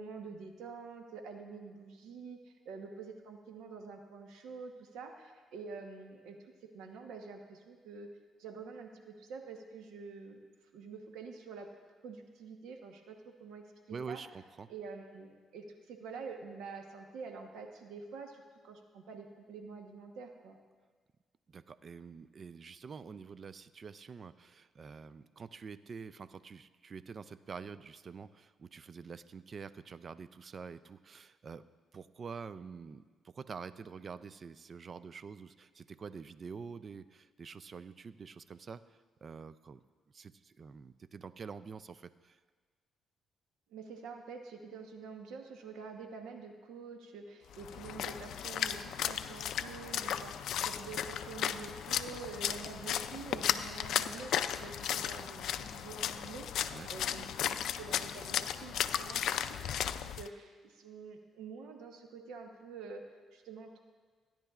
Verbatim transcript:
moment de détente, allumer une bougie, heu, me poser tranquillement dans un coin chaud, tout ça et hem et le truc, c'est que maintenant, bah, j'ai l'impression que j'abandonne un petit peu tout ça parce que je f je me focalise sur la productivité, enfin, je sais pas trop comment expliquer Oui, oui, ça je comprends. et hem et le truc, c'est que, voilà, ma santé, elle en pâtit des fois, surtout quand je prends pas les compléments alimentaires, quoi. D'accord et mmh et justement au niveau de la situation, heu, hem, quand tu étais enfin quand tu tu étais dans cette période justement où tu faisais de la skincare, que tu regardais tout ça et tout, heu, pourquoi, hem, pourquoi tu as arrêté de regarder ces ce genre de choses? Ou c'était quoi des vidéos, des des choses sur YouTube, des choses comme ça? Heu, quand c'est c hem, tu étais dans quelle ambiance en fait? Mais c'est ça, en fait, j'étais dans une ambiance où je regardais pas mal de coachs, heu, et puis même des personnes extrêmement sensibles, heu, qui faisaient des soins médicaux, heu, la et je me renseignais parce que je trouvais ça toujours mieux. Ouais. Heu, donc je me suis dit que justement, ils sont moins dans ce côté un peu, heu, justement